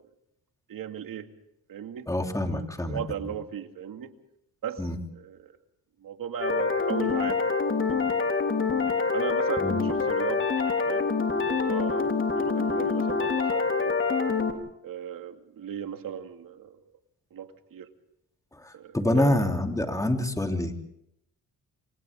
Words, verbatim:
يعمل إيه، فاهمني؟ آه فاهمك، في فاهمك. الوضع اللي هو فيه، فاهمني؟ بس إمم. آآ الموضوع بقى تحوّل معانا أنا مثلًا شخص رياضي فاهم؟ آآ ليّا مثلًا بطولات كتير آآ طب أنا ده عندي عندي سؤال ليك.